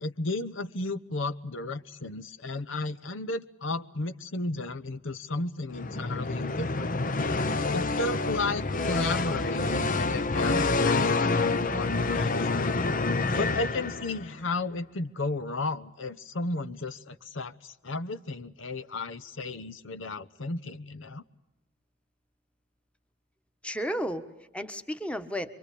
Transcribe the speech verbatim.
It gave a few plot directions, and I ended up mixing them into something entirely different. It felt like collaborating with the characters rather than one direction. But I can see how it could go wrong if someone just accepts everything A I says without thinking, you know? True. And speaking of which,